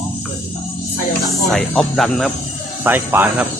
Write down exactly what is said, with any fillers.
ใส่ออฟดันครับซ้ายขวาครับ